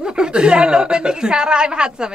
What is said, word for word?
Ilaa dhow bandhigi kaaraa maxaad samay